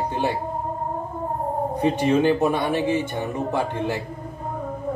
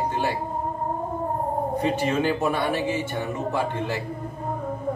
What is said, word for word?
di like. Videonya ponakane iki jangan lupa di like.